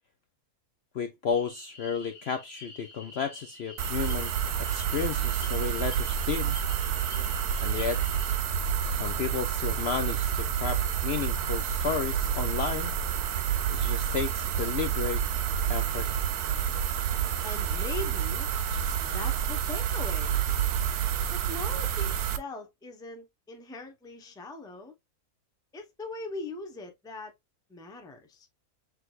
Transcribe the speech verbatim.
Quick posts rarely capture the complexity of human experiences the way letters did, and yet, some people still manage to craft meaningful stories online. It just takes deliberate effort. And maybe that's the takeaway. Technology itself isn't inherently shallow, it's the way we use it that matters.